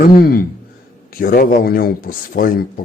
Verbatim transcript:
Kierował nią po swoim